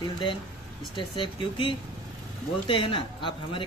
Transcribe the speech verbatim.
till then stay safe, क्योंकि बोलते हैं ना, आप हमारे